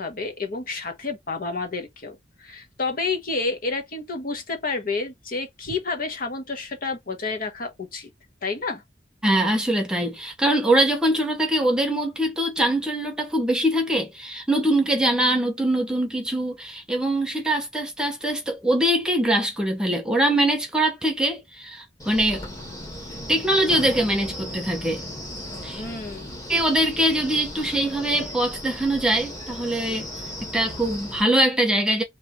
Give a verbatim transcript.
হবে এবং সাথে বাবা মাদেরকেও। তবেই গিয়ে এরা কিন্তু বুঝতে পারবে যে কিভাবে সামঞ্জস্যটা বজায় রাখা উচিত, তাই না? হ্যাঁ, আসলে তাই। কারণ ওরা যখন ছোট থাকে ওদের মধ্যে তো চাঞ্চল্যটা খুব বেশি থাকে, নতুনকে জানা, নতুন নতুন কিছু, এবং সেটা আস্তে আস্তে আস্তে আস্তে ওদেরকে গ্রাস করে ফেলে। ওরা ম্যানেজ করার থেকে মানে টেকনোলজি ওদেরকে ম্যানেজ করতে থাকে। হুম। এ ওদেরকে যদি একটু সেইভাবে পথ দেখানো যায় তাহলে একটা খুব ভালো একটা জায়গায় যায়।